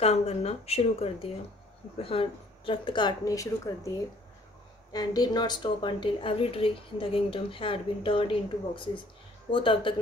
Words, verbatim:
काम करना शुरू कर दिया, हाँ दरख्त काटने शुरू कर दिए। And did not stop until every tree in the kingdom had been turned into boxes. वो तब तक